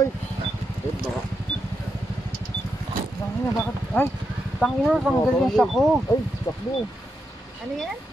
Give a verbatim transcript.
Tangina, bakit? Ay, tangina, tanggal yung sako. Ay, takbo. Ano yan?